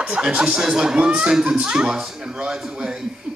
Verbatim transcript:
And she says like one sentence to us and rides away.